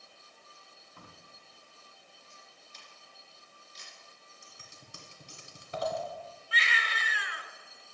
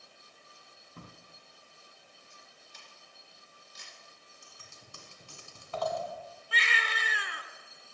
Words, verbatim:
(no speech)